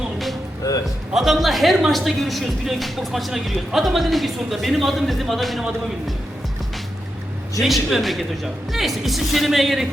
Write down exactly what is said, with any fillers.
Evet. Adamla her maçta görüşüyoruz. Bir kickbox maçına giriyoruz. Adama dedim ki sonunda benim adım dedim, adam benim adımı bilmiyor. Değişik memleket hocam. Neyse isim söylemeye gerek yok.